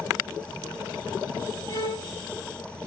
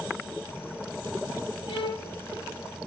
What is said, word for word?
(no speech)